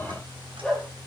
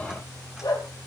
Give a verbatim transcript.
(no speech)